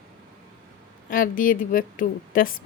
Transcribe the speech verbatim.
আর দিয়ে দিব একটু তেজপাতা।